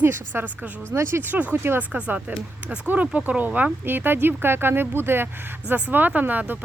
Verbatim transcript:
Пізніше все розкажу. Значить, що ж хотіла сказати. Скоро Покрова, і та дівка, яка не буде засватана до